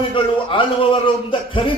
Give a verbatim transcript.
ಆಳುವವರಿಂದ ಖರೀದಿ